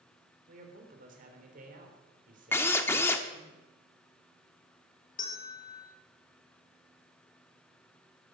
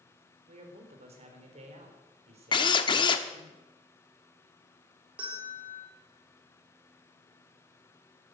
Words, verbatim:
"We are both of us having a day out," he said.